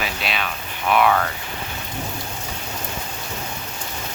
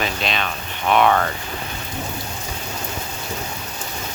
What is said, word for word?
Down hard.